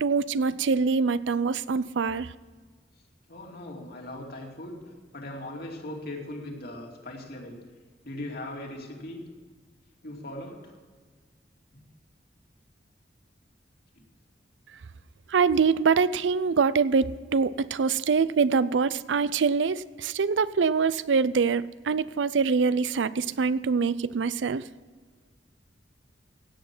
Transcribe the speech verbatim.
Too much chili, my tongue was on fire. Oh no, I love Thai food, but I'm always so careful with the spice level. Did you have a recipe you followed? I did, but I think got a bit too authentic with the bird's eye chilies. Still, the flavors were there, and it was a really satisfying to make it myself.